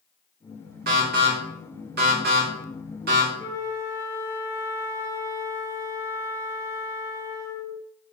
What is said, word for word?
(no speech)